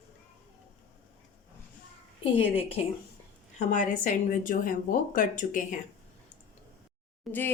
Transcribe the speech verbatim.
ये देखें हमारे सैंडविच जो हैं वो कट चुके हैं जी।